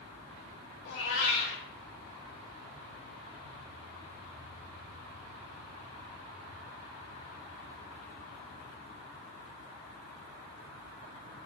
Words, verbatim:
(no speech)